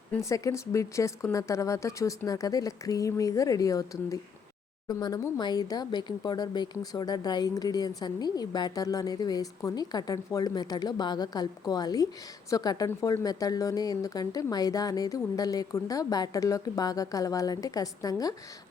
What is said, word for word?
Ten seconds beat చేసుకున్న తర్వాత చూస్తున్నారు కదా ఇలా క్రీమీగా రెడీ అవుతుంది. ఇప్పుడు మనము మైదా, baking powder, baking soda, dry ingredients అన్నీ ఈ బ్యాటర్లో అనేది వేసుకొని కట్ అండ్ ఫోల్డ్ మెథడ్లో బాగా కలుపుకోవాలి. సో కట్ అండ్ ఫోల్డ్ మెథడ్లోనే, ఎందుకంటే మైదా అనేది ఉండలేకుండా బ్యాటర్లోకి బాగా కలవాలంటే ఖచ్చితంగా